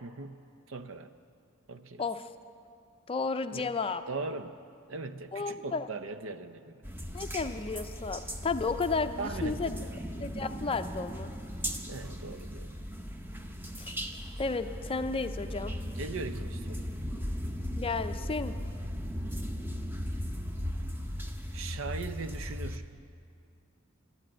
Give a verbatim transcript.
Hı hı. Son karar. Okey. Of. Doğru Hı. cevap. Doğru mu? Evet ya, küçük Evet. balıklar ya diğerlerine göre. Neden biliyorsun? Tabii o kadar Tahmin düşünse ettim ben. de cevaplardı onu. Evet, doğru diyorsun. Evet, sendeyiz hocam. Geliyor ikinci soru. Gelsin. Şair ve düşünür